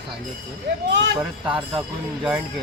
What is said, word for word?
सांगितलं परत तार टाकून जॉईंट केलं.